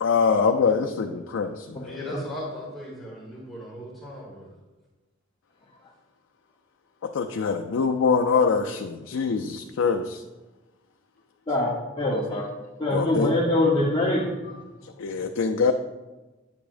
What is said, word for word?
Uh, I'm like, this nigga Prince. Yeah, that's what I thought. I thought you had a newborn the whole time, bro. I thought you had a newborn, all that shit. Jesus Christ. Nah, hell no. That would have been great. Yeah, thank God.